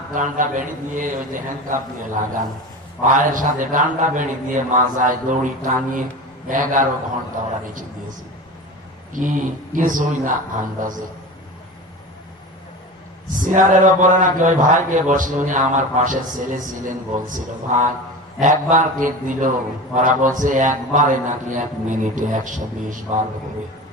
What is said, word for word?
ডান্ডা বেড়ি দিয়ে ওই যে হ্যান্ডকাপ দিয়ে লাগান, পায়ের সাথে ডান্ডা বেড়ি দিয়ে মাজায় দড়ি টানিয়ে এগারো ঘন্টা ওরা রেখে দিয়েছে। কি কিছুই না আন্দাজে। চেয়ারের ওপরে নাকি ওই ভাইকে বসলো, উনি আমার পাশে ছেলে ছিলেন, বলছিল ভাই একবার কেক দিল, ওরা বলছে একবারে নাকি এক মিনিটে একশো বিশ বার হবে।